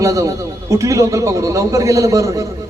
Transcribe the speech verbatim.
कुठली लोकल पकडू, लवकर गेलेलं बरं.